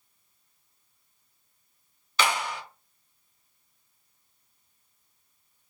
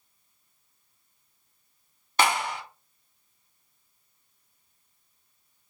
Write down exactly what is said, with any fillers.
(no speech)